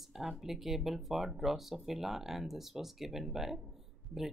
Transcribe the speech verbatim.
applicable for Drosophila, and this was given by